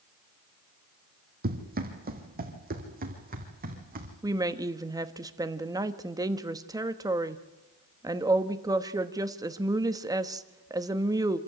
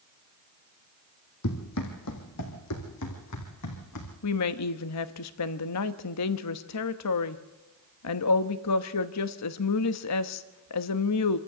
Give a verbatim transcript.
We may even have to spend the night in dangerous territory. And all because you're just as mulish as, as a mule.